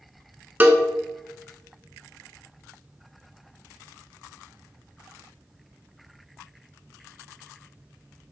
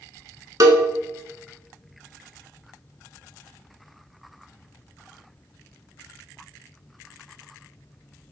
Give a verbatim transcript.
(no speech)